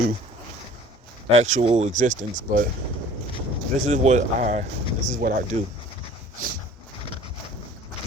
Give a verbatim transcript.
actual existence, but this is what I this is what I do.